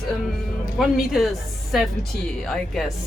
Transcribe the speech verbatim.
um, one meter seventy, I guess.